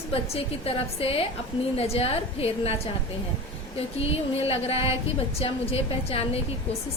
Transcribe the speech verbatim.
बच्चे की तरफ से अपनी नज़र फेरना चाहते हैं, क्योंकि उन्हें लग रहा है कि बच्चा मुझे पहचानने की कोशिश